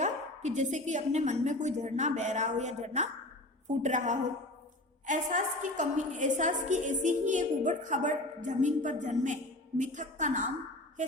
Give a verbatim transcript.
कि जैसे कि अपने मन में कोई झरना बह रहा हो या झरना फूट रहा हो। एहसास की कमी एहसास की ऐसी ही एक उबड़ खाबड़ जमीन पर जन्मे मिथक का नाम है